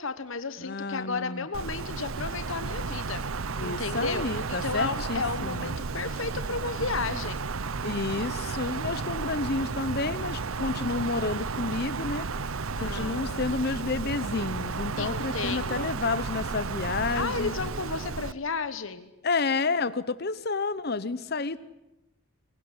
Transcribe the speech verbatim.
falta, mas eu sinto ah. que agora é meu momento de aproveitar a minha vida. Isso entendeu? Aí, tá então certíssimo. é, o, é o momento perfeito para uma viagem. Isso. Já estão grandinhos também, mas continuam morando comigo, né? Continuam sendo meus bebezinhos. Então eu pretendo até levá-los nessa viagem. Ah, eles vão com você pra viagem? É, é o que eu tô pensando. A gente sair